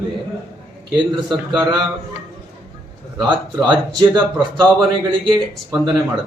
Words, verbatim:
ಕೇಂದ್ರ ಸರ್ಕಾರ ರಾಜ್ಯದ ಪ್ರಸ್ತಾವನೆಗಳಿಗೆ ಸ್ಪಂದನೆ ಮಾಡುತ್ತೆ.